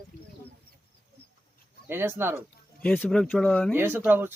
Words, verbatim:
ఏం చేస్తున్నారు? యేసు ప్రభు చూడాలని యేసు ప్రభు